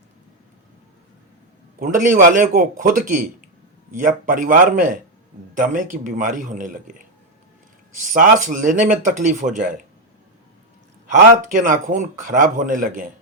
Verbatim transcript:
कुंडली वाले को खुद की या परिवार में दमे की बीमारी होने लगे, सांस लेने में तकलीफ हो जाए, हाथ के नाखून खराब होने लगे,